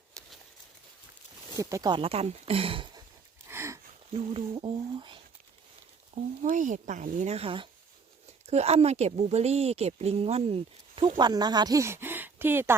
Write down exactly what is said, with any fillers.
เก็บไปก่อนแล้วกัน ดูดูโอ้ยโอ้ยเห็ดป่านี้นะคะคืออ้ำมาเก็บบลูเบอร์รี่เก็บลิงกอนทุกวันนะคะที่ที่